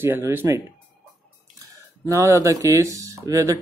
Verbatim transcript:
C L O is made. Now the other case where the